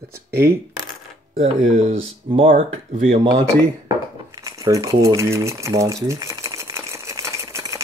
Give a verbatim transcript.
That's eight. That is Mark via Monty. Very cool of you, Monty.